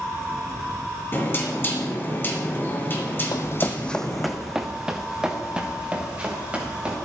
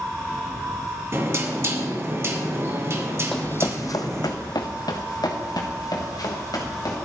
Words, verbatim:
(no speech)